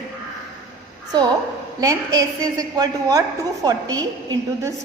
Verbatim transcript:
So length A C is equal to what? two forty into this